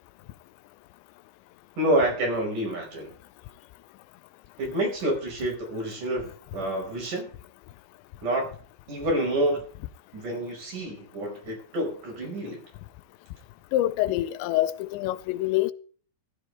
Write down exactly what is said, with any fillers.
No, I can only imagine. It makes you appreciate the original uh, vision, not even more when you see what it took to reveal it. Totally. Uh, speaking of revelation,